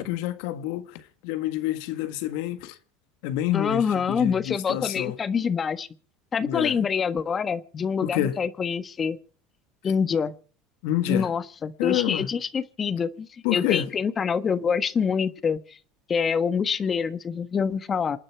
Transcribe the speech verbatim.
que já acabou, já me diverti, deve ser bem, é bem ruim esse tipo Aham, de, de você volta meio situação. cabisbaixo. Sabe que eu É. lembrei agora de um O lugar que eu quê? quero conhecer? Índia. Índia? Nossa, eu esque- eu Caramba, tinha esquecido. por Eu tenho, quê? tem um canal que eu gosto muito, que é O Mochileiro, não sei se você já ouviu falar.